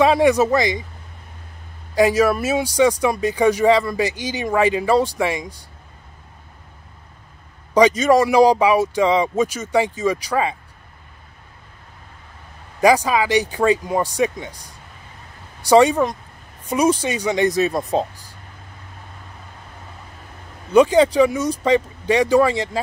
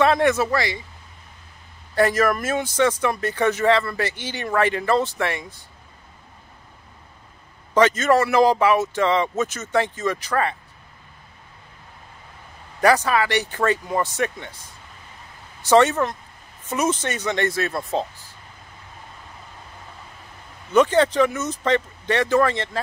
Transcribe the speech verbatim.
sun is away and your immune system, because you haven't been eating right and those things, but you don't know about uh, what you think you attract. That's how they create more sickness. So even flu season is even false. Look at your newspaper. They're doing it now.